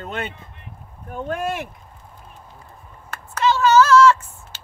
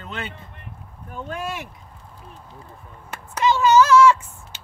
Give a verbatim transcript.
Wink. Go Wink.